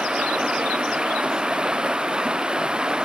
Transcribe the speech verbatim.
(no speech)